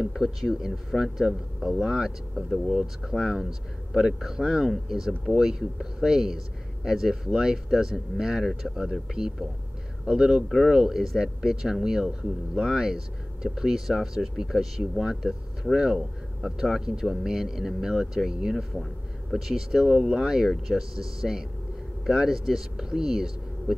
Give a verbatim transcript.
and put you in front of a lot of the world's clowns, but a clown is a boy who plays as if life doesn't matter to other people. A little girl is that bitch on wheel who lies to police officers because she wants the thrill of talking to a man in a military uniform, but she's still a liar just the same. God is displeased with